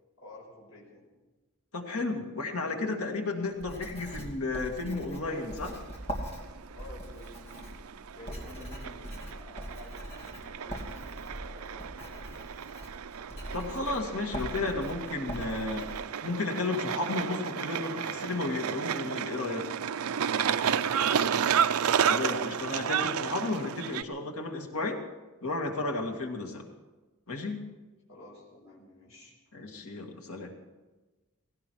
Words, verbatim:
او اعرف اخد بريك يعني. طب حلو، واحنا على كده تقريبا نقدر نحجز الفيلم اونلاين صح؟ اه ماشي. ماشي. طب خلاص ماشي، لو كده ده ممكن آه، ممكن اكلم صحابنا وناخد الفيلم ونروح السينما ويقروا. ايه رايك؟ خلاص قشطة، انا هكلم صحابنا ونتفق ان شاء الله كمان اسبوعين نروح نتفرج على الفيلم ده سوا. ماشي؟ خلاص تمام ماشي. ماشي، يلا سلام.